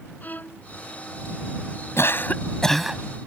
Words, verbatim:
(no speech)